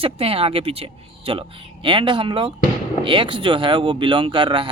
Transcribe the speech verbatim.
सकते हैं आगे पीछे। चलो एंड हम लोग x जो है वो बिलोंग कर रहा